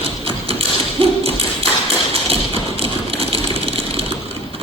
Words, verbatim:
(no speech)